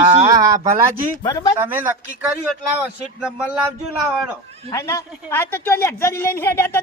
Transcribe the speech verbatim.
હા હા ભલાજી બરોબર તમે નક્કી કર્યું એટલે સીટ નંબર લાવજો લાવવાનો. આ તો ચો લક્ઝરી લઈને હેડ્યા